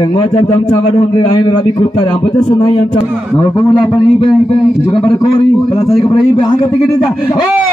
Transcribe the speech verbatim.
Ngocap jam cawan untuk air rabi kutar. Apa je senai yang cap. Nomor pemula pada Ibe juga pada Kori. Pelan saja kepada Ibe. Angkat tinggi dia.